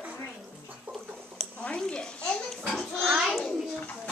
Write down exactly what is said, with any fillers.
Orange. Orange. It looks like orange.